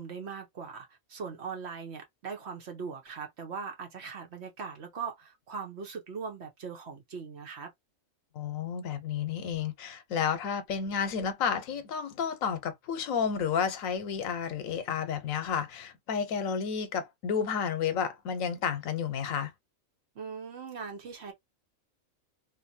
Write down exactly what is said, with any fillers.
ได้มากกว่าส่วนออนไลน์เนี่ยได้ความสะดวกครับแต่ว่าอาจจะขาดบรรยากาศแล้วก็ความรู้สึกร่วมแบบเจอของจริงอะครับ อ๋อแบบนี้นี่เองแล้วถ้าเป็นงานศิลปะที่ต้องโต้ตอบกับผู้ชมหรือว่าใช้ วี อาร์ หรือ เอ อาร์ แบบเนี้ยค่ะไปแกลเลอรีกับดูผ่านเว็บอะมันยังต่างกันอยู่ไหมคะอืมงานที่ใช้